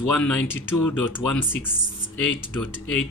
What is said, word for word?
one ninety-two dot one sixty-eight dot eight